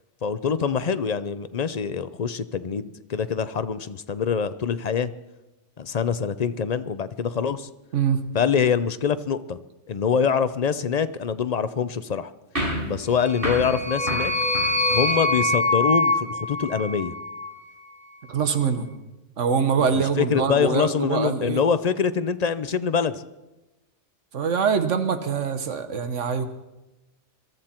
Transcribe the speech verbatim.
فقلت له طب ما حلو يعني، ماشي خش التجنيد، كده كده الحرب مش مستمرة طول الحياة، سنة سنتين كمان وبعد كده خلاص. امم. فقال لي هي المشكلة في نقطة، ان هو يعرف ناس هناك، انا دول ما اعرفهمش بصراحة، بس هو قال لي ان هو يعرف ناس هناك هم بيصدروهم في الخطوط الأمامية. يخلصوا منهم، او هم بقى اللي مش ياخدوا فكرة الضرب بقى يخلصوا وياخدوا بقى منهم، ان هو الايه. فكرة ان انت مش ابن بلدي. فعادي دمك س- يعني عايو.